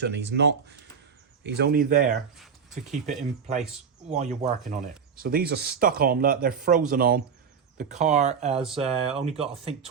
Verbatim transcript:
done. He's not, he's only there to keep it in place while you're working on it. So these are stuck on, look, they're frozen on. The car has uh, only got, I think,